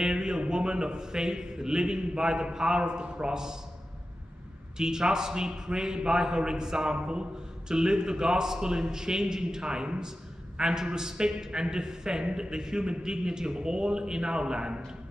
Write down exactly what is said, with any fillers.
Mary, a woman of faith, living by the power of the cross, teach us, we pray, by her example, to live the gospel in changing times and to respect and defend the human dignity of all in our land.